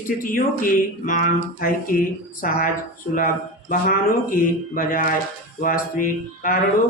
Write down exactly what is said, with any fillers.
स्थितियों की मांग है कि सहज सुलभ बहानों की बजाय वास्तविक कारणों